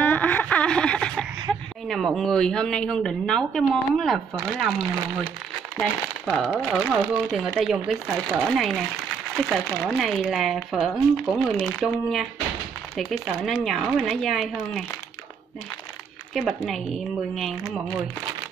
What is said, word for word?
Đây nè mọi người, hôm nay Hương định nấu cái món là phở lòng nè mọi người. Đây, phở ở hồi Hương thì người ta dùng cái sợi phở này nè. Cái sợi phở này là phở của người miền Trung nha. Thì cái sợi nó nhỏ và nó dai hơn nè. Đây. Cái bịch này mười ngàn thôi mọi người.